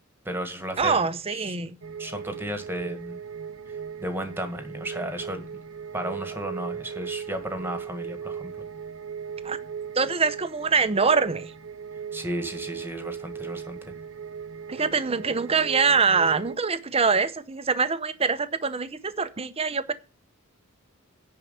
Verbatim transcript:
pero se suele hacer, Oh, sí. son tortillas de, de buen tamaño, o sea, eso para uno solo no es, es ya para una familia, por ejemplo. Entonces es como una enorme. Sí, sí, sí, sí, es bastante, es bastante. Fíjate nu- que nunca había, nunca había escuchado de eso. Fíjese, se me hace muy interesante. Cuando dijiste tortilla, yo